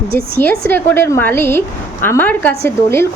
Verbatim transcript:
যে সিএস রেকর্ডের মালিক আমার কাছে দলিল